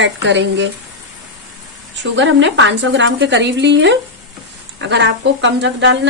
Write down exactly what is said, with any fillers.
Add करेंगे। Sugar हमने पाँच सौ ग्राम के करीब ली है। अगर आपको कम रख डालना